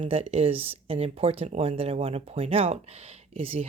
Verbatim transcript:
that is an important one that I want to point out is you